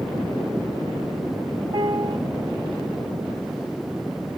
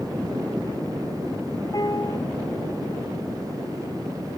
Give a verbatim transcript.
(no speech)